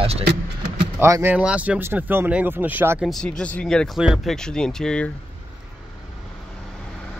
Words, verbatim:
All right, man, lastly, I'm just gonna film an angle from the shotgun seat just so you can get a clearer picture of the interior.